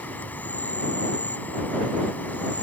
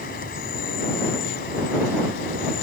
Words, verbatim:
(no speech)